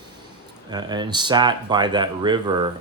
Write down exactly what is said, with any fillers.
uh, and sat by that river